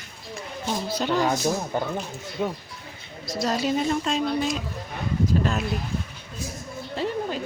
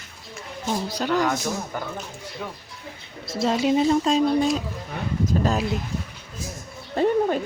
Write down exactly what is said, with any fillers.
Oh, sarado. Sarado nga, tara na, let's go. Sa Dali na lang tayo mamaya. Ha? Sa Dali. Ayun, okay.